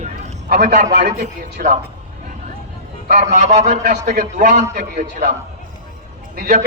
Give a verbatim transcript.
আমি তার বাড়িতে গিয়েছিলাম, তার মা বাবার কাছ থেকে দোয়া আনতে গিয়েছিলাম। নিজেকে